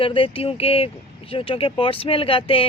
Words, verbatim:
कर देती हूँ कि जो चूँकि पॉट्स में लगाते हैं